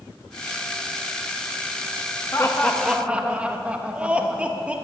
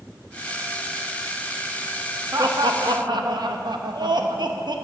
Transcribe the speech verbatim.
(no speech)